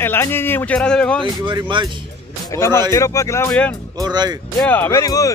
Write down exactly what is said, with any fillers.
el año, muchas gracias, viejo. Thank you very much. Estamos al tiro, pues, que le da muy bien. All right. Yeah, very good.